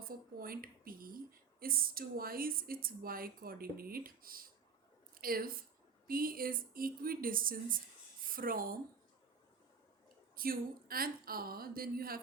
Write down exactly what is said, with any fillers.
of a point P is twice its y coordinate if P is equidistant from Q and R, then you have